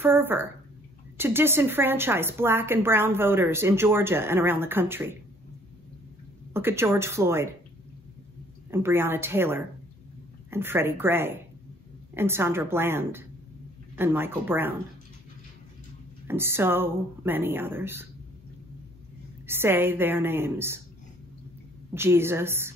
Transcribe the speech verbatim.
fervor to disenfranchise Black and brown voters in Georgia and around the country. Look at George Floyd and Breonna Taylor and Freddie Gray and Sandra Bland and Michael Brown and so many others. Say their names: Jesus,